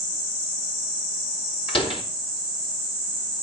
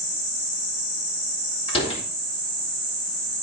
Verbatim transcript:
(no speech)